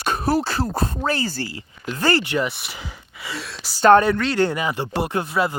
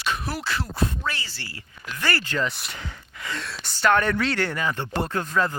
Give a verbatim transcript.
cuckoo crazy. They just started reading out the book of Revelation.